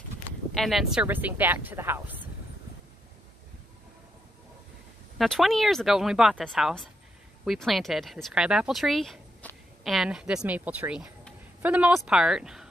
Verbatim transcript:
and then servicing back to the house. Now twenty years ago when we bought this house, we planted this crabapple tree and this maple tree. For the most part,